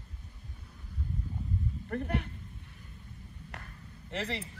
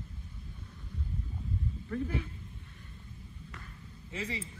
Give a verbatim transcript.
Bring it back. Izzy.